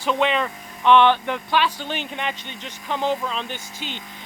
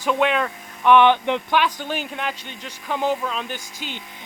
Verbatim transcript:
to where uh, the plastiline can actually just come over on this tee